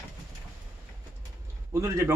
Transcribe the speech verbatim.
오늘 이제 명